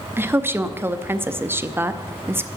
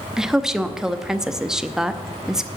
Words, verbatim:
I hope she won't kill the princesses, she thought, and